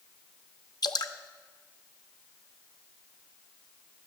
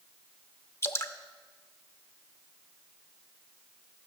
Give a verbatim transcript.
(no speech)